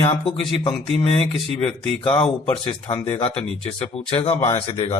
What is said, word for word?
आपको किसी पंक्ति में किसी व्यक्ति का ऊपर से स्थान देगा तो नीचे से पूछेगा, बाएं से देगा